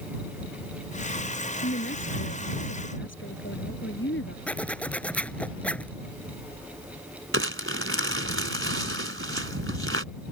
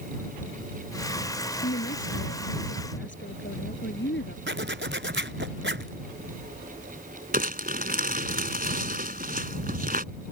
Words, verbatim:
In the next step, astral portal or universe.